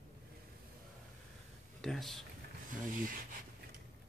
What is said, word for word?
That's how you